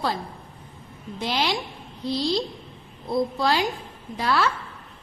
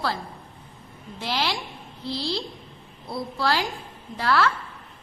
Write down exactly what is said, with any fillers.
open. Then he opened the